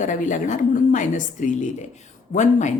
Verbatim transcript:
करावी लागणार म्हणून मायनस थ्री लिहिले. One minus